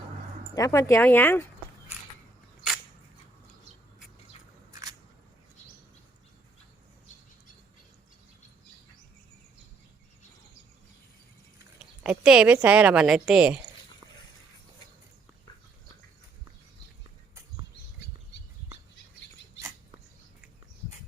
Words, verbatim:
จับคนเจียวยังไอเต้ไปใส่ละบันไอเต้